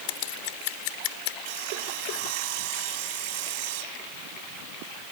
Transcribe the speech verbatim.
(no speech)